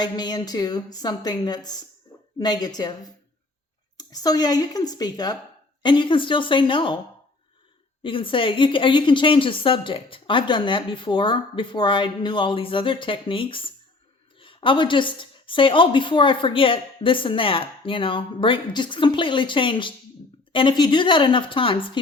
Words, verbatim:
drag me into something that's negative. So yeah, you can speak up and you can still say no. You can say, you can, or you can change the subject. I've done that before, before I knew all these other techniques. I would just say, oh, before I forget this and that, you know, bring, just completely change. And if you do that enough times, people